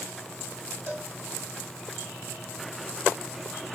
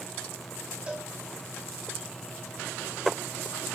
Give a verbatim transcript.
(no speech)